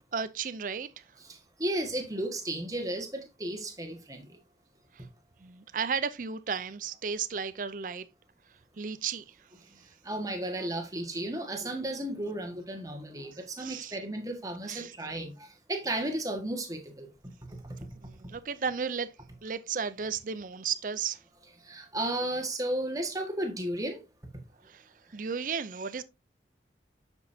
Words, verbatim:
Urchin, right? Yes, it looks dangerous, but it tastes very friendly. I had a few times. Taste like a light lychee. Oh my god, I love lychee. You know, Assam doesn't grow rambutan normally, but some experimental farmers are trying. The climate is almost suitable. Okay, then we let let's address the monsters. Uh, so let's talk about durian. Durian. What is